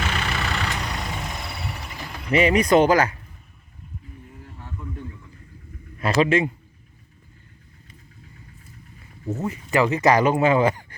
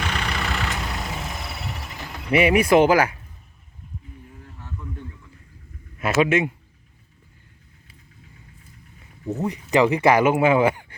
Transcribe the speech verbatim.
นี่มีโซ่ปะล่ะหาคนดึงหาคนดึงโอ้ยเจ้าคือกาลงมาวะ